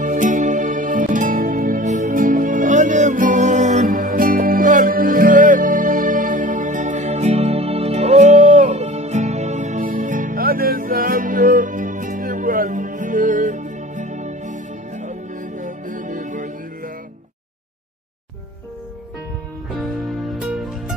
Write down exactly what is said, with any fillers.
(no speech)